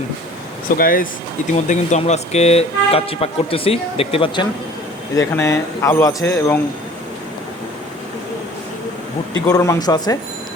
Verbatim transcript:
So guys, ইতিমধ্যে কিন্তু আমরা আজকে কাচ্চি পাক করতেছি, দেখতে পাচ্ছেন। এই যে এখানে আলু আছে এবং ভুট্টি গরুর মাংস আছে,